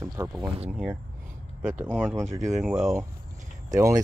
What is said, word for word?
Some purple ones in here, but the orange ones are doing well. The only